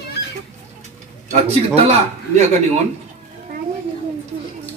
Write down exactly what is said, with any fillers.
Aci ketala ni akan ningon.